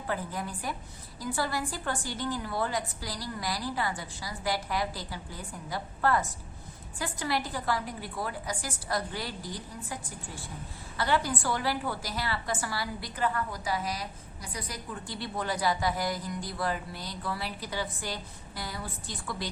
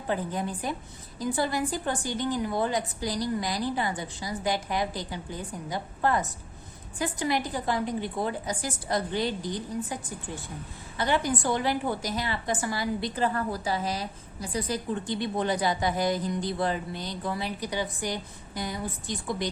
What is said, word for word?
पढ़ेंगे हम इसे। Insolvency proceeding involve explaining many transactions that have taken place in the past. Systematic accounting record assist a great deal in such situation. अगर आप insolvent होते हैं, आपका सामान बिक रहा होता है, जैसे उसे कुड़की भी बोला जाता है हिंदी वर्ड में, गवर्नमेंट की तरफ से उस चीज़ को